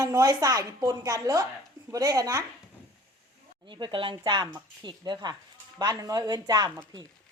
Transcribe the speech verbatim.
น้อยสายนี่ปนกันเลอะบ่ได้อันนั้นอันนี้เพื่อกำลังจ้ามหมักพริกเด้อค่ะบ้านน้อยเอิ้นจ้ามหมักพริก